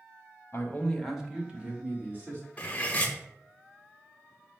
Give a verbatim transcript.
I only ask you to give me the assist.